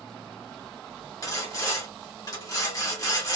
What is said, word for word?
(no speech)